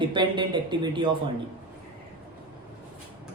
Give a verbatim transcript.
dependent activity of earning.